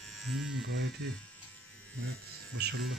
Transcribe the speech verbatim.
Hmm, gayet iyi. Evet, başarılı.